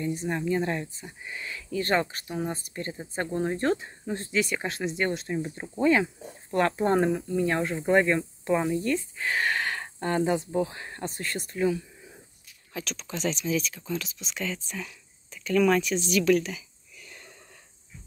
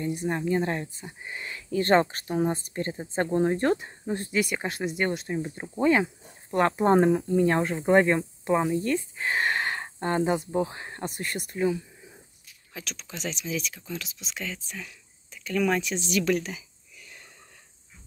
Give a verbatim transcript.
Я не знаю, мне нравится. И жалко, что у нас теперь этот загон уйдет. Но здесь я, конечно, сделаю что-нибудь другое. Планы у меня уже в голове, планы есть. Даст Бог, осуществлю. Хочу показать, смотрите, как он распускается. Это калиматис зибальда.